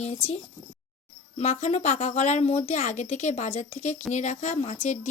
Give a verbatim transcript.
নিয়েছি। মাখানো পাকা কলার মধ্যে আগে থেকে বাজার থেকে কিনে রাখা মাছের